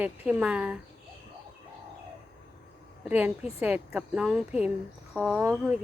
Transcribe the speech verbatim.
เด็กที่มาเรียนพิเศษกับน้องพิมพ์ขอให้